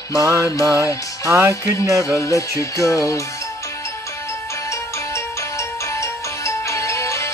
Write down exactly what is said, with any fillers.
My, my, I could never let you go.